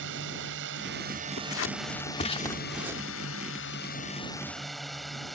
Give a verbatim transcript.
(no speech)